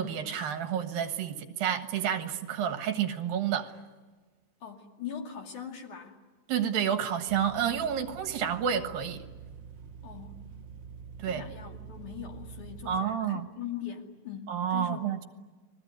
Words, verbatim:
特别馋，然后我就在自己家在家里复刻了，还挺成功的。哦，你有烤箱是吧？对对对，有烤箱，嗯、呃，用那空气炸锅也可以。哦，对，两样我都没有，所以做起来不太方便。嗯，哦，那就